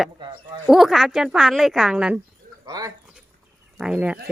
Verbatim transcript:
อู้ขาวจนพานเลยกลางนั้นไปแล้ว